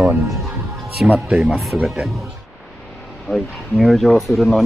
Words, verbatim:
ように閉まっています、すべて。はい、入場するのに